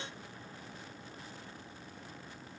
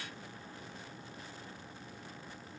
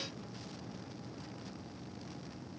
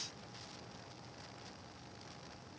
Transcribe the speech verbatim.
(no speech)